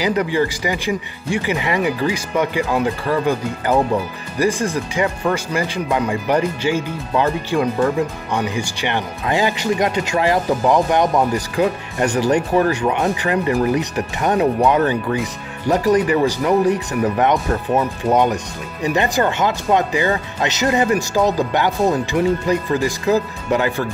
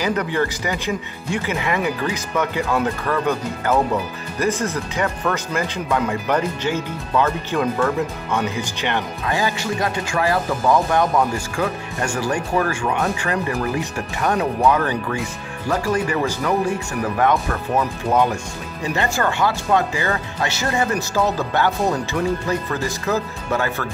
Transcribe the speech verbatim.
end of your extension, you can hang a grease bucket on the curve of the elbow. This is a tip first mentioned by my buddy J D Barbecue and Bourbon on his channel. I actually got to try out the ball valve on this cook as the leg quarters were untrimmed and released a ton of water and grease. Luckily, there was no leaks and the valve performed flawlessly. And that's our hotspot there. I should have installed the baffle and tuning plate for this cook, but I forgot.